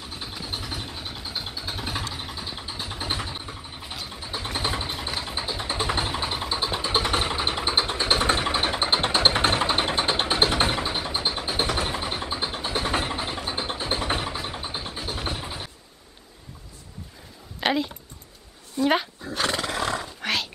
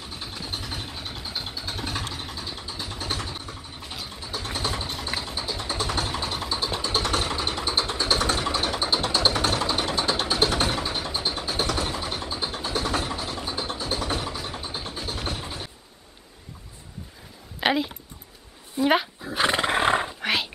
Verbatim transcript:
Allez, on y va.